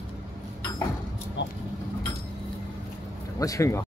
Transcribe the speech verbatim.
我清啊！